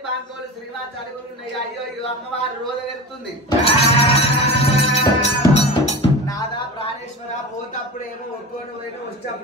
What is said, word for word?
బాంకోలు శ్రీవాచార్య గురు ఉన్నాయి. అయ్యో ఇగో అమ్మవారు రోజు వెళ్తుంది. నాదా ప్రాణేశ్వర పోతప్పుడేమో ఒక్కోడు పోయిన వచ్చేప్పుడు